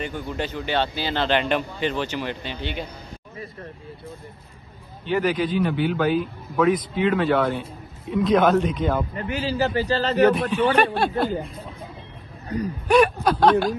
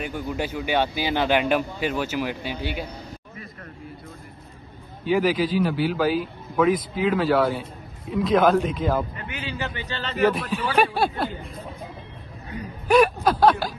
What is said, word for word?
कोई गुड्डे शुड्डे आते हैं ना रैंडम, फिर वो चमेटते हैं। ठीक है, ये देखे जी नबील भाई बड़ी स्पीड में जा रहे हैं, इनकी हाल देखे आप। नबील इनका पेचा लगा